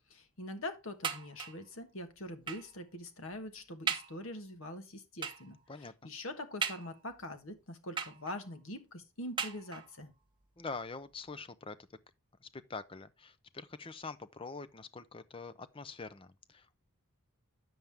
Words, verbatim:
Иногда кто-то вмешивается, и актеры быстро перестраивают, чтобы история развивалась естественно. Понятно. Еще такой формат показывает, насколько важна гибкость и импровизация. Да, я вот слышал про это так спектакль. Теперь хочу сам попробовать, насколько это атмосферно.